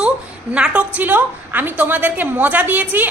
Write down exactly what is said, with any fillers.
নাটক ছিল, আমি তোমাদেরকে মজা দিয়েছি।